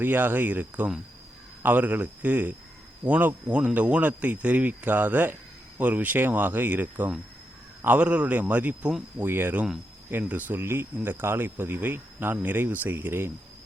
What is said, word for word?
சரியாக இருக்கும். அவர்களுக்கு ஊன இந்த ஊனத்தை தெரிவிக்காத ஒரு விஷயமாக இருக்கும். அவர்களுடைய மதிப்பும் உயரும் என்று சொல்லி இந்த காலை பதிவை நான் நிறைவு செய்கிறேன்.